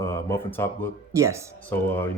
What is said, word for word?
uh, muffin top look. Yes. So uh, you